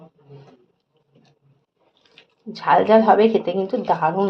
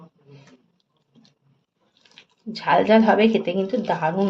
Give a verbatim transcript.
ঝাল ঝাল হবে, খেতে কিন্তু দারুণ